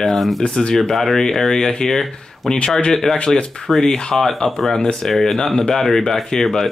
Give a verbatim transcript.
And this is your battery area here. When you charge it, it actually gets pretty hot up around this area. Not in the battery back here, but